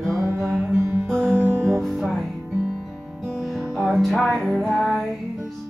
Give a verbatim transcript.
Your love will fight our tired eyes.